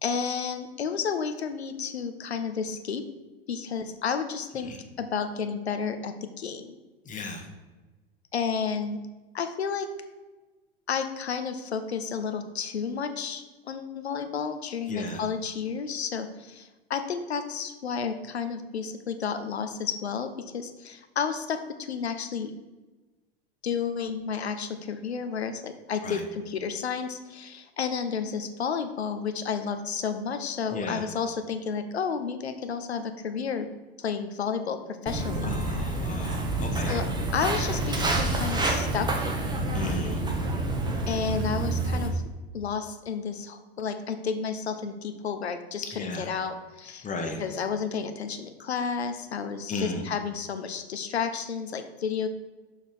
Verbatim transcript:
And it was a way for me to kind of escape because I would just think about getting better at the game. And I feel like I kind of focused a little too much on volleyball during my Yeah. college years. So I think that's why I kind of basically got lost as well because I was stuck between actually doing my actual career, whereas like I did Right. computer science, and then there's this volleyball which I loved so much. So I Yeah. was also thinking like, oh, maybe I could also have a career playing volleyball professionally. Okay. So I was just basically kind of stuck, and I was kind of lost in this h- like I dig myself in a deep hole where I just couldn't get Yeah. out Right. because I wasn't paying attention in class. I was just Mm. having so much distractions like video